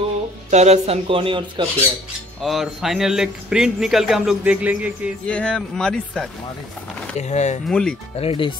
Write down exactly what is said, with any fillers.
तो सारा सनकॉनी और उसका पेयर, और फाइनल एक प्रिंट निकल के हम लोग देख लेंगे कि ये है मारिस साग, ये है मूली, रेडिश,